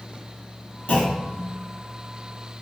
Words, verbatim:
(no speech)